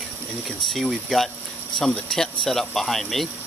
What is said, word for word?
And you can see we've got some of the tent set up behind me.